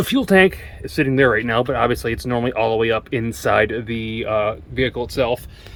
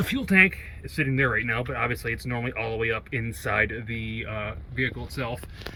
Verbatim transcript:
The fuel tank is sitting there right now, but obviously it's normally all the way up inside the uh, vehicle itself.